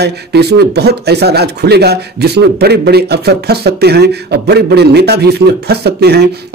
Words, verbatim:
तो इसमें बहुत ऐसा राज खुलेगा जिसमें बड़े बड़े अफसर फंस सकते हैं और बड़े बड़े नेता भी इसमें फंस सकते हैं